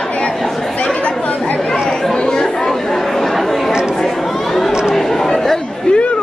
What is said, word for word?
Save that clothes every day. That's beautiful.